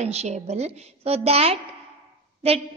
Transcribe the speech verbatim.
differentiable. So that that